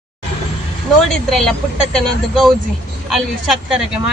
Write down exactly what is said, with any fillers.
ನೋಡಿದ್ರಲ್ಲ ಪುಟ್ಟತನದ್ದು ಗೌಜಿ ಅಲ್ಲಿ ಸಕ್ಕರೆಗೆ